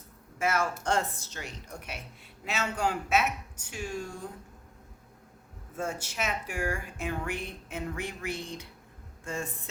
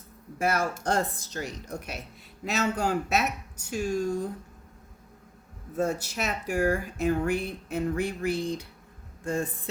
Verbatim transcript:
bow us straight. Okay, now I'm going back to the chapter and read and reread the